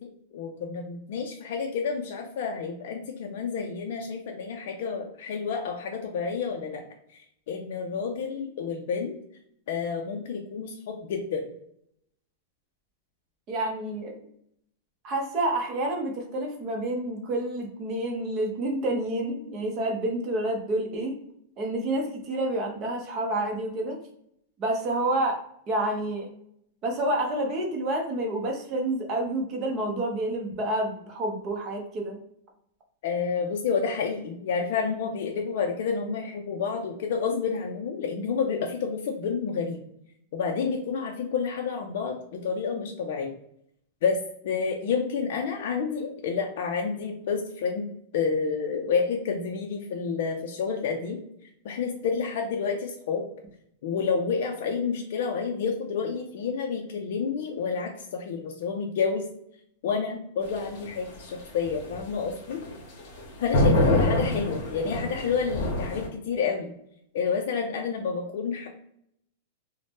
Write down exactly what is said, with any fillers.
وكنا بنتناقش في حاجة كده، مش عارفة هيبقى انت كمان زينا شايفة ان هي حاجة حلوة او حاجة طبيعية ولا لا، ان الراجل والبنت آه، ممكن يكونوا صحاب جدا. يعني حاسة أحيانا بتختلف ما بين كل اتنين لاتنين تانيين، يعني سواء البنت والولد دول ايه، ان في ناس كتيرة بيبقى عندها صحاب عادي وكده. بس هو يعني بس هو أغلبية الوقت لما يبقوا بس فريندز قوي وكده الموضوع بيقلب بقى بحب وحاجات كده. آه بصي، هو ده حقيقي، يعني فعلا هما بيقلبوا بعد كده ان هما يحبوا بعض وكده غصب عنهم، لان هما بيبقى في توافق بينهم غريب، وبعدين بيكونوا عارفين كل حاجة عن بعض بطريقة مش طبيعية. بس آه، يمكن انا عندي لا عندي بيست فريند واحد كان زميلي في ال- في الشغل القديم، واحنا ستيل لحد دلوقتي صحاب. ولو وقع في اي مشكله وعايز ياخد رايي فيها بيكلمني، والعكس صحيح، بس هو متجوز وانا برضه عندي حياتي الشخصيه، فاهمه قصدي؟ فانا شايفه ان دي حاجه حلوه، يعني هي حاجه حلوه لحاجات كتير قوي. آه، مثلا انا لما بكون